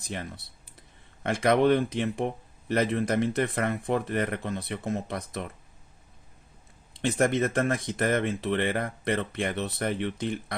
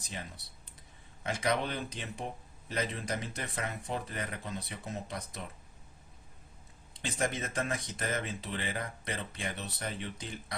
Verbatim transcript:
ancianos. Al cabo de un tiempo, el ayuntamiento de Frankfurt le reconoció como pastor. Esta vida tan agitada y aventurera, pero piadosa y útil,